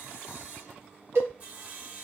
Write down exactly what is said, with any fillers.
(no speech)